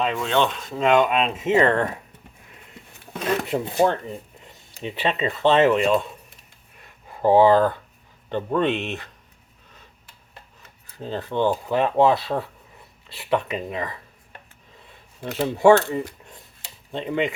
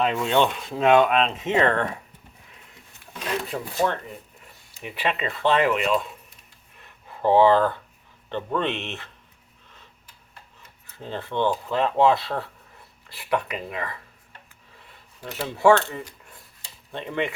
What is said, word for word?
I will. Now on here, it's important you check your flywheel for debris. See this little flat washer stuck in there. It's important that you make